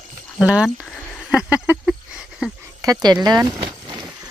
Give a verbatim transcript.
lớn. Cá chảy lớn.